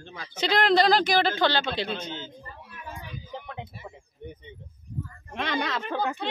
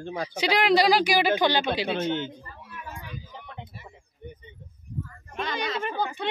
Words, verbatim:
सेटा देखो के ओटा ठोला पके दे ना ना